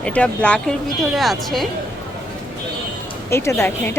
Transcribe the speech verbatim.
এটা ব্ল্যাকের ভিতরে আছে, এটা দেখেন।